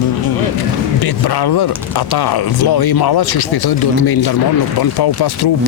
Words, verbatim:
Bitë bralëver, ata vllavi i madha që shpitoj duhet me i ndërmon, nuk bën pa u pastru.